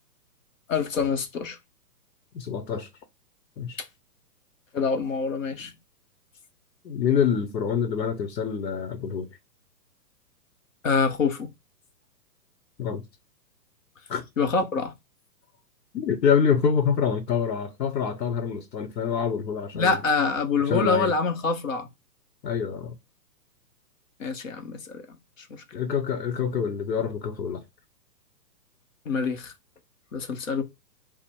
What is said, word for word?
ألف وتسعمية وستاشر. سبعتاشر. ماشي. كده أول محاولة. ماشي. مين الفرعون اللي بنى تمثال أبو الهول؟ آه خوفو. غلط. يبقى خفرع. يا ابني خوفو خفرع من قورع، خفرع بتاع الهرم الأسطوري، فهو أبو الهول عشان لا آه أبو عشان الهول هو اللي العين. عمل خفرع. أيوه. ماشي يا عم، اسأل يا عم، مش مشكلة. الكوكب الكوكب اللي بيعرف بالكوكب الأحمر. المريخ. ده سلسله.